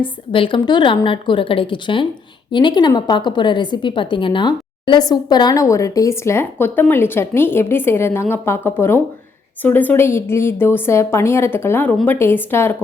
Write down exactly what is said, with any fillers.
Welcome to Ramnath கூரக்கடை kitchen. இன்றைக்கி நம்ம பார்க்க போகிற ரெசிபி பார்த்திங்கன்னா நல்ல சூப்பரான ஒரு டேஸ்ட்டில் கொத்தமல்லி சட்னி எப்படி செய்கிறதாங்க பார்க்க போகிறோம். சுட சுட இட்லி, தோசை, பணியாரத்துக்கெல்லாம் ரொம்ப டேஸ்ட்டாக இருக்கும்.